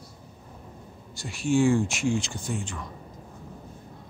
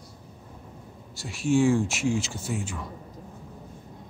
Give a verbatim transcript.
It's a huge, huge cathedral.